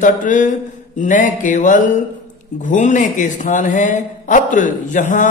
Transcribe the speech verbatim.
तट न केवल घूमने के स्थान हैं, अत्र यहाँ